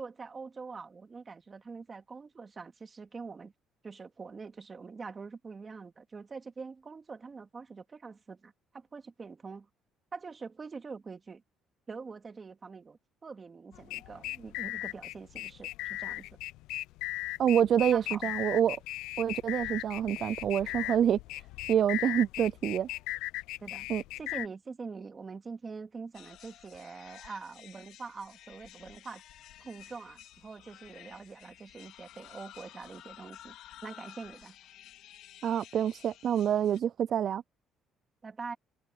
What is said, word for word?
在欧洲啊，我能感觉到他们在工作上其实跟我们就是国内就是我们亚洲人是不一样的，就是在这边工作他们的方式就非常死板，他不会去变通，他就是规矩就是规矩。德国在这一方面有特别明显的一个一个一个表现形式，是这样子。嗯，我觉得也是这样，我我我也觉得也是这样，很赞同，我生活里也有这样的体验。是的，嗯，谢谢你，谢谢你，我们今天分享的这些啊文化啊，所谓的文化碰撞啊，然后就是也了解了就是一些北欧国家的一些东西，蛮感谢你的。啊，不用谢，那我们有机会再聊，拜拜。